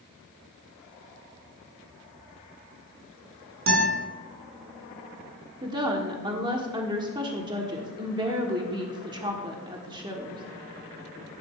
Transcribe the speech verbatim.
The Dun, unless under special judges, invariably beats the Chocolate at the shows.